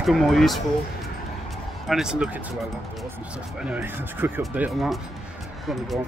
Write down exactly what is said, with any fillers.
become more useful. I need to look into like that doors and stuff, but anyway, that's a quick update on that. I'm going to go on